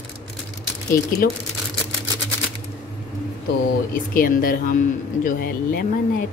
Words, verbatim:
एक किलो। तो इसके अंदर हम जो है लेमन ऐड